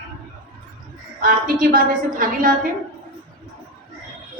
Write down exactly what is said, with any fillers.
आरती के बाद ऐसे थाली लाते हैं।